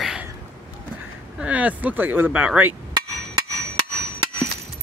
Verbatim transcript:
Uh, it looked like it was about right.